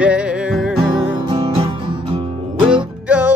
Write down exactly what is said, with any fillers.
share.